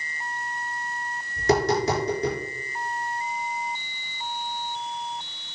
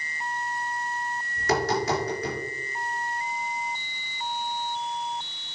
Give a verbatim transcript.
(no speech)